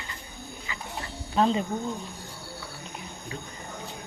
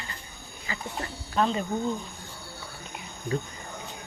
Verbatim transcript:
Atas lah. Ande bu. Duk.